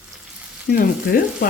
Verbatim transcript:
നമുക്ക്